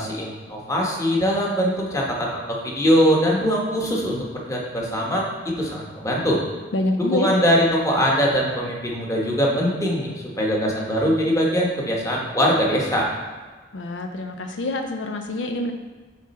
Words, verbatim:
inovasi dalam bentuk catatan atau video dan ruang khusus untuk bergerak bersama itu sangat membantu. Banyak juga ya. Dukungan dari tokoh adat dan pemimpin muda juga penting nih supaya gagasan baru jadi bagian kebiasaan warga desa. Wah, terima kasih ya atas informasinya. Ini